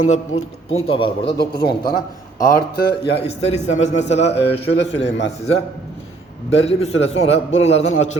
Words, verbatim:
Bu punta var burada dokuz on tane. Artı ya ister istemez mesela şöyle söyleyeyim ben size. Belli bir süre sonra buralardan açılır.